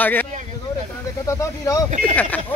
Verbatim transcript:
आ गया।